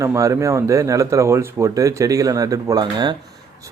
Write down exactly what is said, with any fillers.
நம்ம அருமையாக வந்து நிலத்தில் ஹோல்ஸ் போட்டு செடிகளை நட்டுட்டு போகலாங்க.